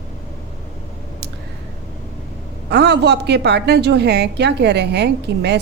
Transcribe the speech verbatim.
हाँ, वो आपके पार्टनर जो हैं क्या कह रहे हैं कि मैं